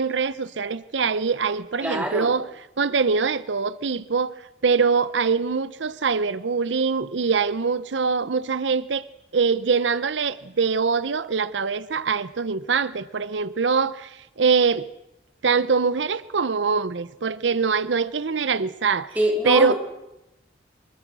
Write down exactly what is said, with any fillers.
en redes sociales que hay, hay, por ejemplo, Claro. contenido de todo tipo, pero hay mucho cyberbullying y hay mucho, mucha gente eh, llenándole de odio la cabeza a estos infantes. Por ejemplo, eh, tanto mujeres como hombres, porque no hay, no hay que generalizar, Y no, pero